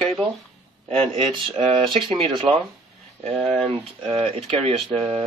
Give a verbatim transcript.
cable, and it's uh, sixty meters long, and uh, it carries the